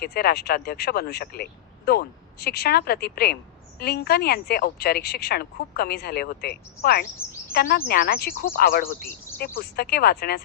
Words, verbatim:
अमेरिकेचे राष्ट्राध्यक्ष बनू शकले. दोन. शिक्षणाप्रती प्रेम. लिंकन यांचे औपचारिक शिक्षण खूप कमी झाले होते, पण त्यांना ज्ञानाची खूप आवड होती. ते पुस्तके वाचण्यासाठी